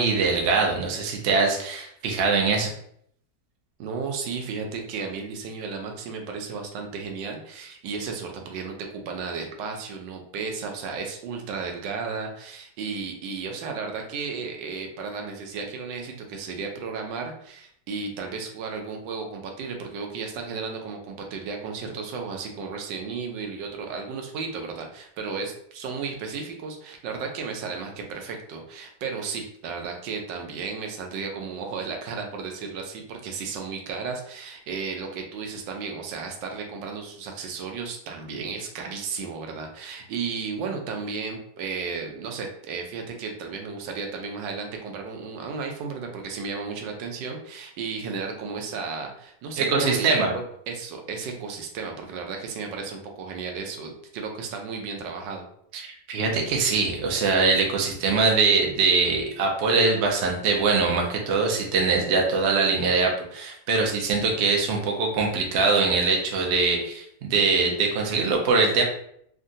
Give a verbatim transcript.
y delgado. No sé si te has fijado en eso. No, sí, fíjate que a mí el diseño de la Maxi me parece bastante genial y es eso, ¿verdad? Porque ya no te ocupa nada de espacio, no pesa, o sea, es ultra delgada y, y o sea, la verdad que eh, eh, para la necesidad que yo necesito, que sería programar y tal vez jugar algún juego compatible, porque veo que ya están generando como compatibilidad con ciertos juegos, así como Resident Evil y otros, algunos jueguitos, ¿verdad? Pero es, son muy específicos, la verdad que me sale más que perfecto. Pero sí, la verdad que también me saldría como un ojo de la cara, por decirlo así, porque sí son muy caras. Eh, lo que tú dices también, o sea, estarle comprando sus accesorios también es carísimo, ¿verdad? Y bueno, también, eh, no sé, eh, fíjate que tal vez me gustaría también más adelante comprar un, un- un iPhone, ¿verdad? Porque sí me llama mucho la atención y generar como esa, no sé cómo Ecosistema. llamarlo, eso, ese ecosistema, porque la verdad que sí me parece un poco genial eso, creo que está muy bien trabajado. Fíjate que sí, o sea, el ecosistema de, de Apple es bastante bueno, más que todo si tenés ya toda la línea de Apple, pero sí siento que es un poco complicado en el hecho de, de, de conseguirlo por el tema.